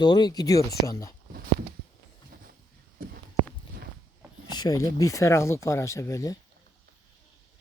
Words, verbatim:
doğru gidiyoruz şu anda. Şöyle bir ferahlık var aşağı böyle.